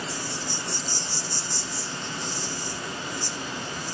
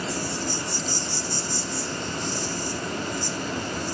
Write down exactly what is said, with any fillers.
(no speech)